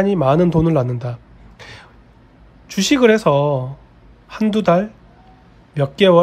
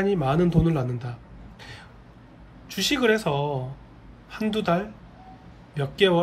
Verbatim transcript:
많은 돈을 낳는다. 주식을 해서 한두 달, 몇 개월